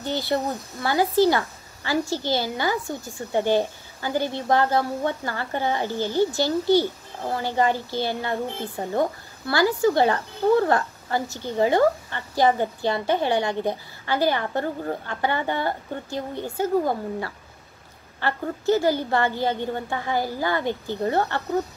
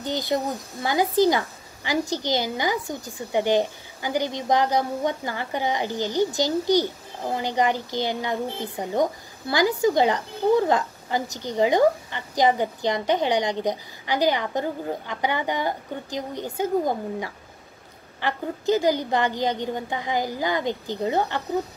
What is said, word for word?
ದೇಶವು ಮನಸ್ಸಿನ ಹಂಚಿಕೆಯನ್ನು ಸೂಚಿಸುತ್ತದೆ. ಅಂದರೆ ವಿಭಾಗ ಮೂವತ್ತ್ನಾಲ್ಕರ ಅಡಿಯಲ್ಲಿ ಜಂಟಿ ಹೊಣೆಗಾರಿಕೆಯನ್ನು ರೂಪಿಸಲು ಮನಸ್ಸುಗಳ ಪೂರ್ವ ಹಂಚಿಕೆಗಳು ಅತ್ಯಗತ್ಯ ಅಂತ ಹೇಳಲಾಗಿದೆ. ಅಂದರೆ ಅಪರು ಅಪರಾಧ ಕೃತ್ಯವು ಎಸಗುವ ಮುನ್ನ ಆ ಕೃತ್ಯದಲ್ಲಿ ಭಾಗಿಯಾಗಿರುವಂತಹ ಎಲ್ಲ ವ್ಯಕ್ತಿಗಳು ಆ ಕೃತ್ಯ